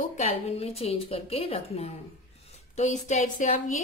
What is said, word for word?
Kelvin में change करके रखना है। तो इस टाइप से आप ये